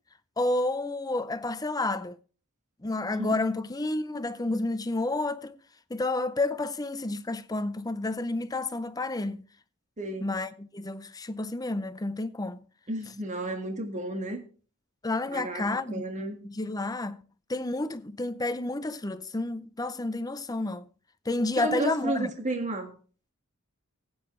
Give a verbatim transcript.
ou é parcelado. Uma- Agora um pouquinho, daqui uns minutinhos outro. Então eu perco a paciência de ficar chupando por conta dessa limitação do aparelho. Sei. Mas eu chupo assim mesmo, né? Porque não tem como. Não, é muito bom, né? Lá na minha Parar de casa, cana. de lá, tem muito, tem pé de muitas frutas. Você não, nossa, você não tem noção, não. Tem Que dia até de outras frutas amora. que tem lá?